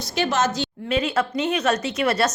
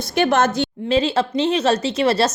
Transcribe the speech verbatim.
उसके बाद जी मेरी अपनी ही गलती की वजह